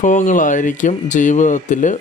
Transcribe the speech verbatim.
അനുഭവങ്ങളായിരിക്കും ജീവിതത്തിൽ